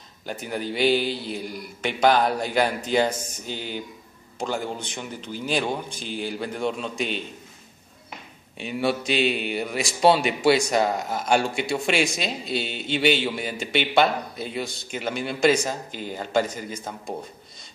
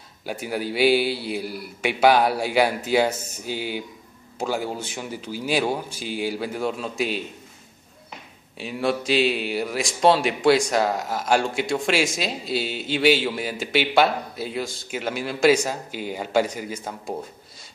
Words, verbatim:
la tienda de eBay, el PayPal, hay garantías eh, por la devolución de tu dinero. Si el vendedor no te, eh, no te responde pues a, a, a lo que te ofrece, eh, eBay o mediante PayPal, ellos, que es la misma empresa, que al parecer ya están por